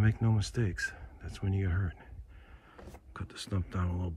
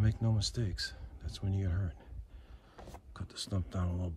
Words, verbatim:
Make no mistakes, that's when you get hurt. Cut the stump down a little bit.